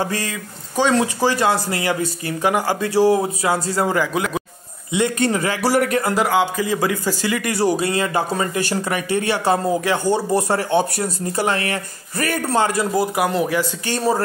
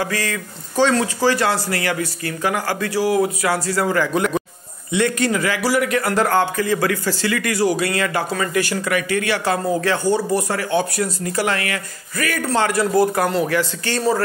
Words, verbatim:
अभी कोई मुझ कोई चांस नहीं है अभी स्कीम का ना, अभी जो चांसेस हैं वो रेगुलर, लेकिन रेगुलर के अंदर आपके लिए बड़ी फैसिलिटीज हो गई हैं, डॉक्यूमेंटेशन क्राइटेरिया कम हो गया, और बहुत सारे ऑप्शंस निकल आए हैं, रेट मार्जिन बहुत कम हो गया। स्कीम और